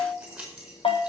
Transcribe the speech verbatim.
(no speech)